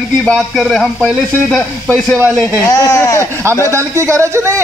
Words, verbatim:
की बात कर रहे, हम पहले से पैसे वाले हैं। हमें धन की गरज नहीं।